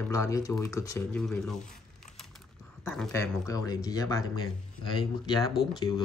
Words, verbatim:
em lên cái chui cực xịn cho quý vị luôn, tặng kèm một cái ổ điện trị giá ba trăm ngàn. Đấy, mức giá bốn triệu